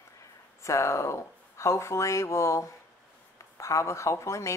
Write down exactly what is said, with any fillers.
So hopefully we'll probably, hopefully maybe